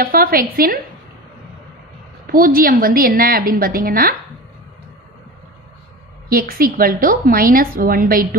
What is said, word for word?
f of x இன் பூஜ்ஜியம் வந்து என்ன அப்படினு பாத்தீங்கன்னா x equal to minus one by two